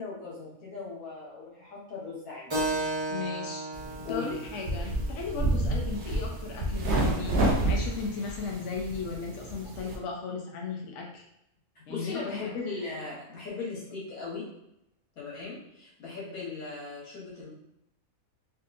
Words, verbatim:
وجزر كده و وروحي حاطة الرز عادي. ماشي. طب أقول لِك حاجة، خلّيني برضه أسألِك أنتِ إيه أكتر أكل بتحبيه؟ عايز أشوف أنتِ مثلًا زيي والّا أنتِ أصلًا مختلفة بقى خالص عني في الأكل؟ يعني بُصّي، أنا زي باحب ال باحب الsteak أوي، تمام، باحب ال شوربة